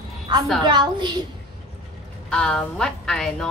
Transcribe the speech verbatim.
I'm so, drowning. Um, what I know